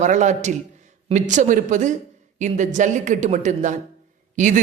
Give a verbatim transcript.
வரலாற்றில் மிச்சம் இருப்பது இந்த ஜல்லிக்கட்டு மட்டும்தான். இது